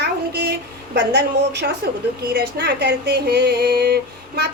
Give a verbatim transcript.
उनके बंधन मोक्ष और सुख दुख की रचना करते हैं।